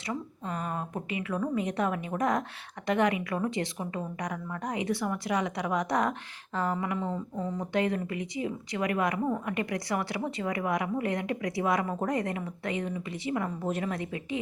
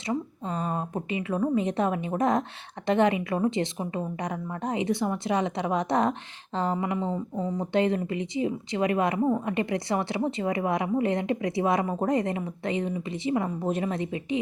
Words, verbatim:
సంవత్సరం పుట్టింట్లోనూ మిగతావన్నీ కూడా అత్తగారింట్లోనూ చేసుకుంటూ ఉంటారనమాట. ఐదు సంవత్సరాల తర్వాత మనము ముత్తైదుని పిలిచి చివరి వారము అంటే ప్రతి సంవత్సరము చివరి వారము లేదంటే ప్రతి వారము కూడా ఏదైనా ముత్తైదుని పిలిచి మనం భోజనం అది పెట్టి